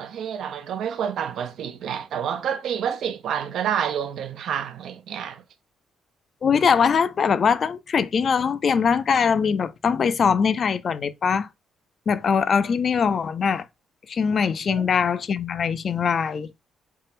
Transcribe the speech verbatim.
ประเทศอะมันก็ไม่ควรต่ำกว่า สิบ แหละ แต่ว่าก็ตีว่า สิบ วันก็ได้รวมเดินทาง อะไรอย่างเงี้ย อุ๊ย แต่ว่าถ้าแบบแบบว่าต้อง trekking เราต้องเตรียมร่างกาย เรามีแบบต้องไปซ้อมในไทยก่อนได้เปล่า? แบบเอา เอาที่ไม่ร้อนน่ะ เชียงใหม่ เชียงดาว เชียงอะไร เชียงราย